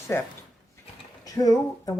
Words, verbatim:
accept. Two, and